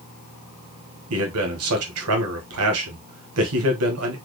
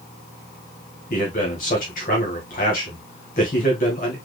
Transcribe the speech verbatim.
He had been in such a tremor of passion that he had been